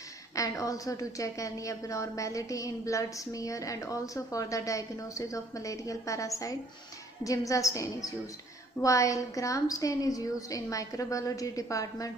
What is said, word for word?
and also to check any abnormality in blood smear, and also for the diagnosis of malarial parasite, Giemsa stain is used. While Gram stain is used in microbiology department